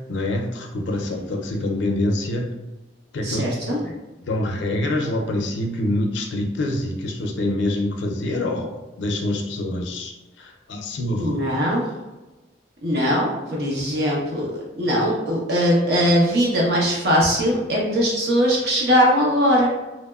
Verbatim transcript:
não é? De recuperação de toxicodependência, que é que dão regras ao princípio muito estritas e que as pessoas têm mesmo que fazer, ou deixam as pessoas à sua vontade? Não, não, por exemplo, não. A, a vida mais fácil é das pessoas que chegaram agora.